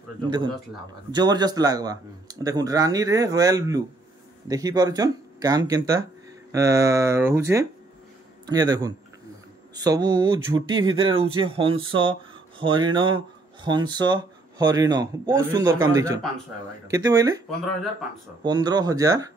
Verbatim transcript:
देखो जबरदस्त लागवा देखो रानी रे रॉयल ब्लू देखी पारुचन कान केनता रहुचे ये देखुन सबू झुटी भितर रहुचे हंस हरिण हंस हरिण बहुत सुंदर काम देखियो केते बोले पंद्रह हजार